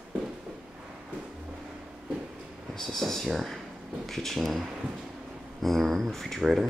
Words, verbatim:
This is your kitchen main room refrigerator.